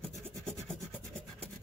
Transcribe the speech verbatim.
(no speech)